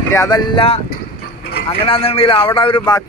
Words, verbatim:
ഇനി അതല്ല അങ്ങനെയാണെന്നുണ്ടെങ്കിൽ അവിടെ ഒരു ബാക്കി